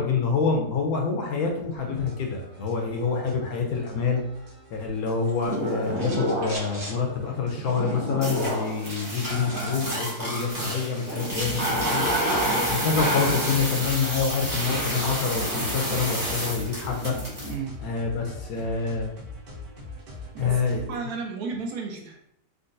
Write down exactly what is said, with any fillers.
ان هو هو هو حياته حاببها كده، هو ايه، هو حابب حياه الامان اللي هو ياخد مرتب اخر الشهر مثلا يجيب فلوس طبيعيه مش عارف ايه كذا وخلاص، الدنيا تمام معاه وعارف ان انا من عشرة وخمستاشر يجيب حبه. آه بس آه آه انا من وجهه نظري مش